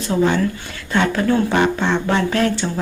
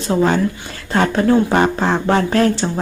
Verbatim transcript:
สวรรค์ถาดพนมป่าปากบ้านแพงจังหวัด